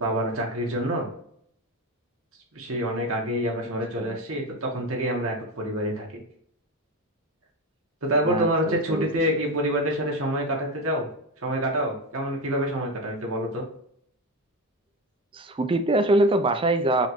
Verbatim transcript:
বাবার চাকরির জন্য সেই অনেক আগেই আমরা শহরে চলে আসছি, তো তখন থেকেই আমরা এক পরিবারে থাকি। তো তারপর তোমার হচ্ছে ছুটিতে কি পরিবারের সাথে সময় কাটাতে যাও, সময় কাটাও কেমন, কিভাবে সময় কাটাও একটু বলো তো। ছুটিতে আসলে তো বাসায় যাওয়া